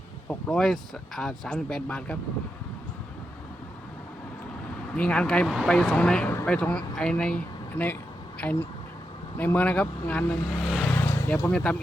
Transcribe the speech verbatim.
หกร้อยสามสิบแปดบาทครับมีงานไกลไปส่งในไปส่งไอในในไอในเมืองนะครับงานหนึ่งเดี๋ยวผมจะทำ